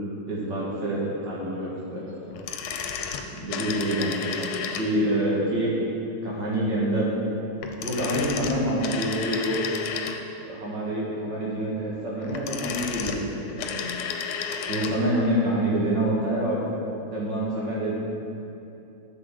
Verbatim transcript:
istanze कानून व्यवस्था कि ये कहानी के अंदर वो कहानी हमारे हमारे जीवन का हिस्सा बने तो समय हमें कहानी को देना होता है और जब हम समय दे